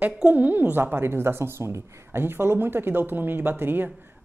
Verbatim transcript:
é comum nos aparelhos da Samsung. A gente falou muito aqui da autonomia de bateria,